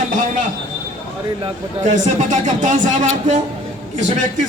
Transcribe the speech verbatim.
भावना कैसे पता कप्तान साहब आपको इस व्यक्ति